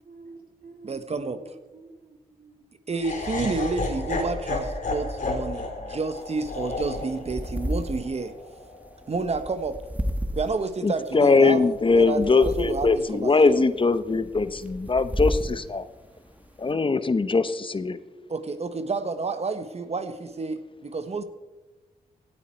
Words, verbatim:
But come up. A queen in military over transport money, justice, or just being petty. We want to hear. Muna, come up. We are not wasting time today. Guy, um, just being petty. Why is it just being petty? That justice now. I don't know what to be justice again. Okay, okay, Dragon. Why, why you feel? Why you feel say? Because most